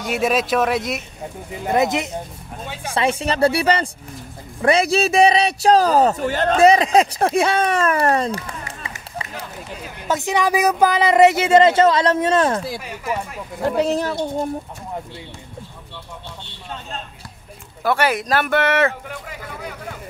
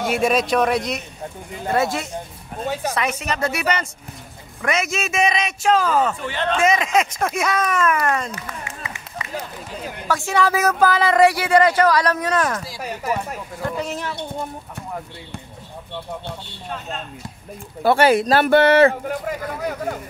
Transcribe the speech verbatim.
Derecho, Reggie. Reggie. Sizing up the defense. Reggie Derecho. Derecho yan. Pag sinabi ko pala Reggie Derecho, alam nyo na. Napingin nga ako. Okay, number